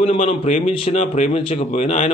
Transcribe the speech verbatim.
మనం ప్రేమించినా ప్రేమించకపోయినా ఆయన